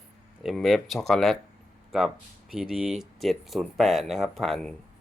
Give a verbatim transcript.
เอ็ม เอฟ ช็อกโกแลตกับ พี ดี เจ็ดศูนย์แปดนะครับผ่าน